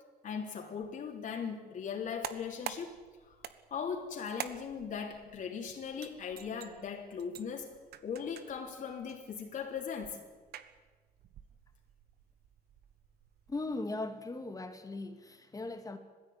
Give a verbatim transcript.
and supportive than real life relationship. How challenging that traditionally idea that closeness only comes from the physical presence. Hmm, you're true, actually. You know, like some